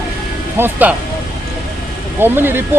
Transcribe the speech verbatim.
সংস্থা government report